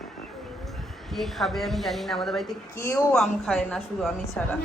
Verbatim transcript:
কে খাবে আমি জানি না, আমাদের বাড়িতে কেউ আম খায় না, শুধু আমি ছাড়া।